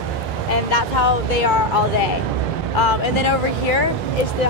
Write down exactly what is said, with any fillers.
and that's how they are all day. Um, and then over here is the